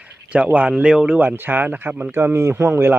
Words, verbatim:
จะหวานเร็วหรือหวานช้านะครับมันก็มีห่วงเวลา